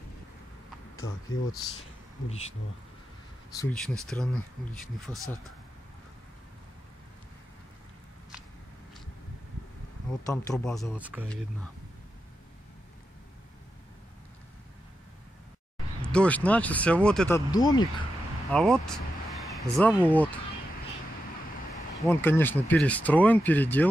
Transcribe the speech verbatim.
Так, и вот с уличного, с уличной стороны уличный фасад. Вот там труба заводская видна. Дождь начался, вот этот домик, а вот завод. Он, конечно, перестроен, переделан.